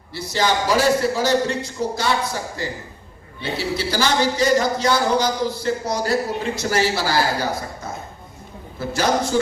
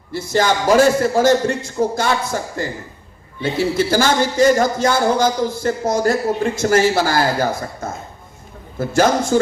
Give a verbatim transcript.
जिससे आप बड़े से बड़े वृक्ष को काट सकते हैं, लेकिन कितना भी तेज हथियार होगा तो उससे पौधे को वृक्ष नहीं बनाया जा सकता है। तो जन